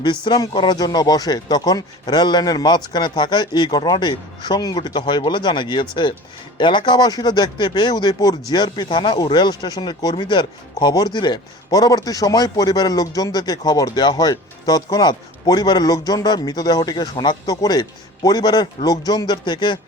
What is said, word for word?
বিশ্রাম করার জন্য বসে, তখন রেল লাইনের মাঝখানে থাকায় এই ঘটনাটি সংঘটিত হয় বলে জানা গিয়েছে। এলাকাবাসীরা দেখতে পেয়ে উদয়পুর জিআরপি থানা ও রেল স্টেশনের কর্মীদের খবর দিলে পরবর্তী সময় পরিবারের লোকজনদেরকে খবর দেওয়া হয়। তৎক্ষণাৎ পরিবারের লোকজনরা মৃতদেহটিকে শনাক্ত করে পরিবারের লোকজনদের থেকে